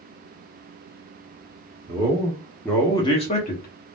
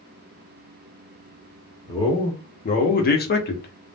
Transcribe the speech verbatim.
"No, no. The expected.